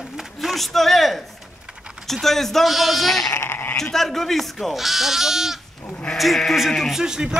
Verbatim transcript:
Cóż to jest? Czy to jest dom Boży, czy targowisko? Targowisko. Ci, którzy tu przyszli